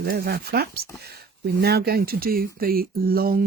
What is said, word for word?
There's our flaps. We're now going to do the long